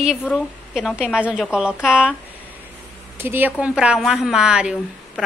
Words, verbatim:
livro, que não tem mais onde eu colocar. Queria comprar um armário